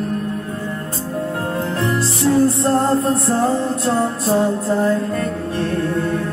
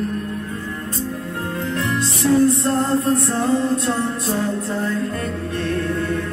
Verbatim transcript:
選擇分手，作作太輕易。